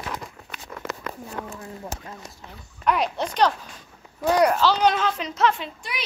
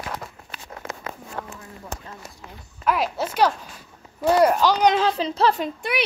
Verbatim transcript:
Oh, we're gonna walk down this time. Alright, let's go. We're all gonna hop in puff in three.